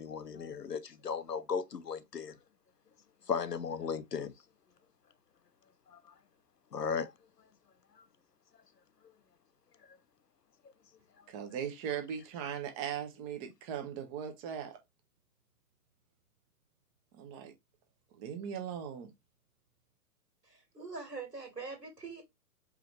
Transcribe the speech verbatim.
anyone in here that you don't know, go through LinkedIn. Find them on LinkedIn. All right. Because they sure be trying to ask me to come to WhatsApp. I'm like, leave me alone. Ooh, I heard that. Grab your teeth.